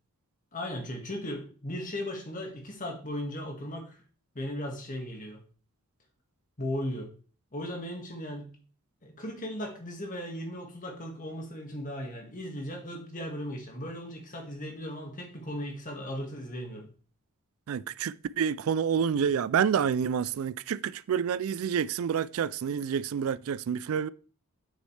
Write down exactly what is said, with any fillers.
Aynen, çünkü çünkü bir şey başında iki saat boyunca oturmak beni biraz şey geliyor. Boğuyor. O yüzden benim için yani kırk elli dakika dizi veya yirmi otuz dakikalık olması benim için daha iyi. Yani izleyeceğim, öp diğer bölüme geçeceğim. Böyle olunca iki saat izleyebiliyorum ama tek bir konuyu iki saat aralıksız izleyemiyorum. Yani küçük bir konu olunca ya ben de aynıyım aslında. Yani küçük küçük bölümler izleyeceksin, bırakacaksın, izleyeceksin, bırakacaksın. Bir filme